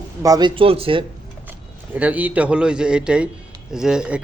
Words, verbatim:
ভাবে চলছে। এটা ইটা হলো যে এটাই যে